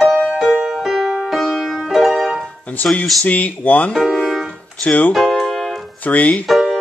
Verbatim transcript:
And so you see one, two, three,